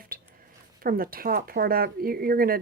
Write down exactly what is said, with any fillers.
from the top part up. You're going to